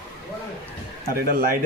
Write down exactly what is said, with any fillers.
আর এটা লাইট